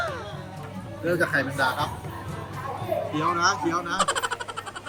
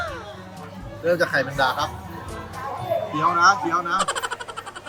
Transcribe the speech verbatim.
เริ่มจากไข่แมงดาครับเคี้ยวนะเคี้ยวนะ